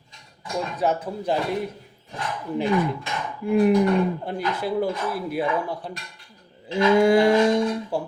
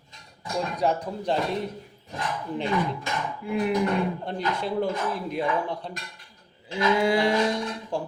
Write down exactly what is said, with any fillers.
जाथम जालि होननाय आंनि एसे गोलावसो इण्डिया माखान